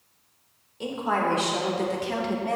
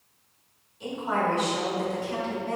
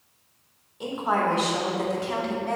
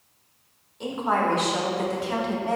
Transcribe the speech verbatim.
Inquiries showed that the Count had met